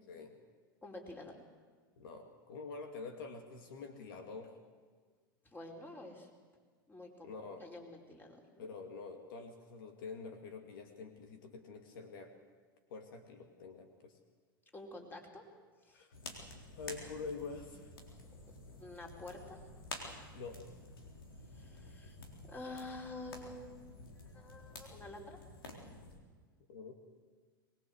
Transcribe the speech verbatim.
Sí. Un ventilador. No, ¿cómo van a tener todas las casas un ventilador? Bueno, es muy común No, que haya un ventilador. pero no, todas las casas lo tienen, me refiero a que ya está implícito que tiene que ser de fuerza que lo tengan, pues. ¿Un contacto? Ay, por ahí vas. ¿Una puerta? No. Ah, ¿una lámpara? Uh-huh.